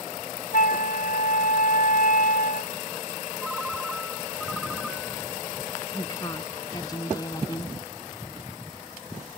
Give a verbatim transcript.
That didn't do anything.